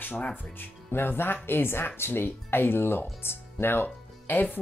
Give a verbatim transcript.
national average? Now that is actually a lot. Now every